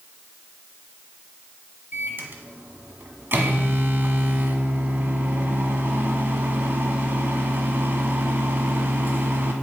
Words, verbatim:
(no speech)